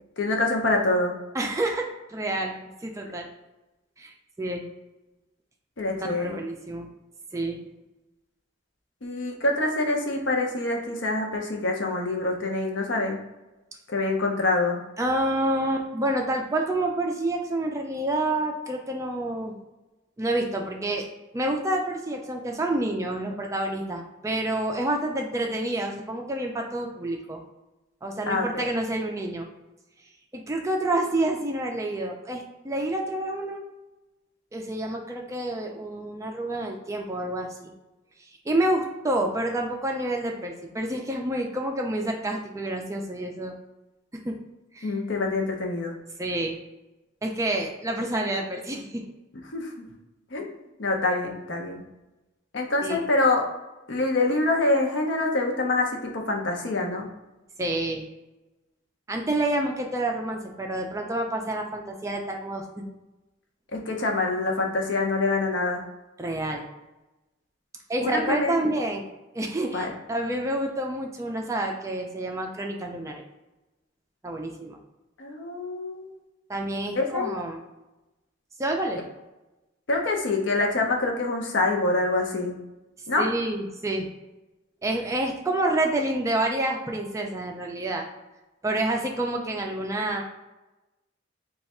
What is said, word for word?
Tiene ocasión para todo. Real, sí, total. Sí, Era está pero chévere. buenísimo. Sí. ¿Y qué otra serie sí parecida quizás a Percy Jackson o libros tenéis, no sabes, que había encontrado? Ah, bueno, tal cual como Percy Jackson, en realidad creo que no, no he visto, porque me gusta de Percy Jackson que son niños los protagonistas, pero es bastante entretenida, supongo que bien para todo público. O sea, no Ah, importa que ok. no sea un niño. Y creo que otro así, así no he leído. Es- leí la otra vez uno que se llama, creo que Una arruga en el tiempo o algo así. Y me gustó, pero tampoco a nivel de Percy. Percy es que es muy, como que muy sarcástico y gracioso y eso. Mm, te mantiene entretenido. Sí. Es que la personalidad de Percy. No, está bien, está bien. Entonces, Sí. pero li- de libros de género te gusta más así tipo fantasía, ¿no? Sí. Antes leía más que todo era romance, pero de pronto me pasé a la fantasía de tal modo Es que, chama, la fantasía no le gana nada. real. ¿Y sabes Una que cuál me... también? ¿Cuál? También me gustó mucho una saga que se llama Crónicas Lunares. Está buenísimo. Ah, También es ¿ese? como... ¿Se oye? Creo que sí, que la chama creo que es un cyborg, algo así. ¿No? Sí, sí. Es, es como retelling de varias princesas en realidad. Pero es así como que en alguna